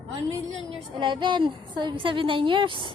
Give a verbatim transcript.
one million years old. eleven. So, ibig sabihin nine years.